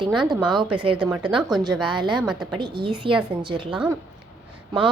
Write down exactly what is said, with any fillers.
பார்த்திங்கன்னா இந்த மாவு பிசைறது மட்டும்தான் கொஞ்சம் வேலை, மற்றபடி ஈஸியாக செஞ்சிடலாம். மாவு